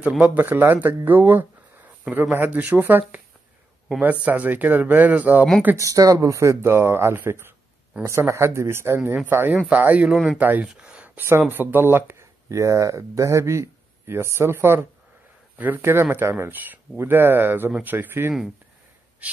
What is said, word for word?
المطبخ اللي عندك جوه من غير ما حد يشوفك ومسح زي كده البارز. اه ممكن تشتغل بالفضة اه على فكرة. انا سامع حد بيسألني ينفع ينفع اي لون انت عايزه، بس انا بفضل لك يا الذهبي يا السيلفر، غير كده ما تعملش. وده زي ما انتم شايفين